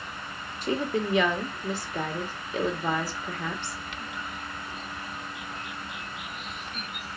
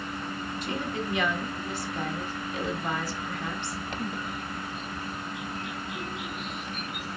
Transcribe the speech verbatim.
She had been young, misguided, ill-advised perhaps.